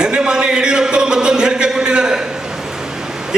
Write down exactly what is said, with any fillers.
ನಿನ್ನೆ ಮಾನ್ಯ ಯಡಿಯೂರಪ್ಪ ಮತ್ತೊಂದು ಹೇಳಿಕೆ ಕೊಟ್ಟಿದ್ದಾರೆ.